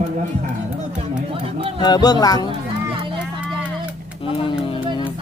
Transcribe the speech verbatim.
รับขาแล้วก็เป็นน้อยนะครับเออเบื้องหลัง